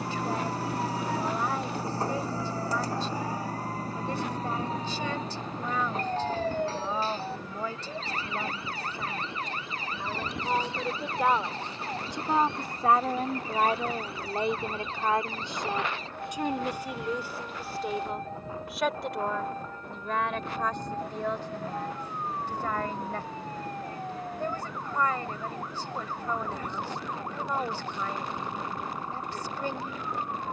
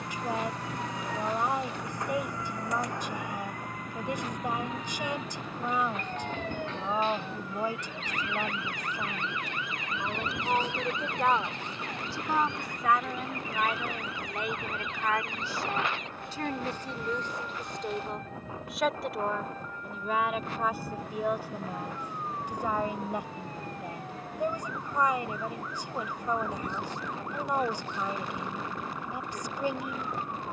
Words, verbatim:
tread while I to safety march ahead, for this is thy enchanted ground, where all who loiter slumber sound. I went home at a good gallop, took off the saddle and bridle, laid them in a cart in the shed, turned Mickey loose in the stable, shut the door, and ran across the field to the manse, desiring nothing but bed. There was a quieter running to and fro in the house, and all was quiet again, except springing